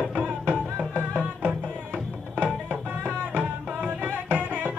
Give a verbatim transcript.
(no speech)